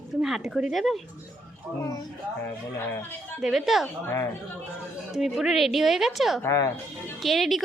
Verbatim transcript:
তুমি হাতে খড়ি দেবে? হ্যাঁ বলে হ্যাঁ দেবে তো? হ্যাঁ। তুমি পুরো রেডি হয়ে গেছো? হ্যাঁ। কে রেডি